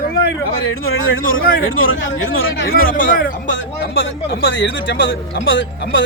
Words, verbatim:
എഴുന്നൂറ് എഴുന്നൂറ് എഴുന്നൂറ് എഴുന്നൂറ് എഴുന്നൂറ് എഴുന്നൂറ് അമ്പത് അമ്പത് അമ്പത് എഴുന്നൂറ്റി അമ്പത് അമ്പത് അമ്പത്